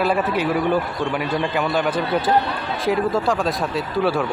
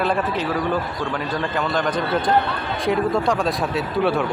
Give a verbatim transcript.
এলাকা থেকে এই গরুগুলো কোরবানির জন্য কেমন দামে বেচা বিক্রি হচ্ছে সেটুকু তথ্য আপনাদের সাথে তুলে ধরবো।